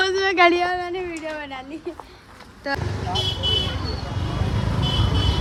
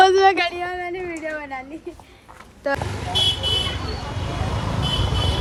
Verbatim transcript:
मैं गाड़िया मैंने वीडियो बना ली तो